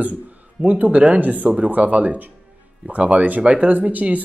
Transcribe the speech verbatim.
muito grande sobre o cavalete. E o cavalete vai transmitir isso